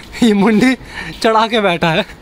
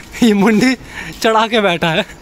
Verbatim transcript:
ये मुंडी चढ़ा के बैठा है।